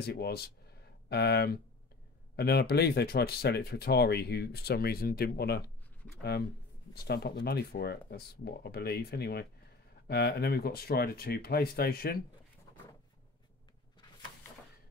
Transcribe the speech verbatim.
it was. Um, and then I believe they tried to sell it to Atari, who for some reason didn't want to um, stump up the money for it. That's what I believe, anyway. Uh, and then we've got Strider two PlayStation.